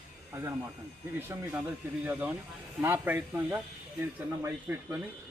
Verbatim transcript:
అదనమాట. ఈ విషయం మీకు అందరికీ తెలియజేద్దామని నా ప్రయత్నంగా నేను చిన్న మైక్ పెట్టుకొని